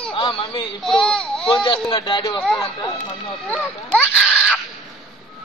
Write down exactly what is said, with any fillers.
mummy ఇప్పుడు phone చేస్తున్నా daddy వస్తాడంట mummy వస్తాడంట